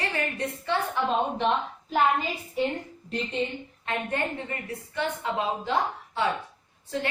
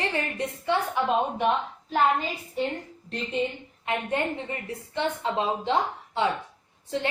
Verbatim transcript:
we will discuss about the planets in detail, and then we will discuss about the Earth. So let's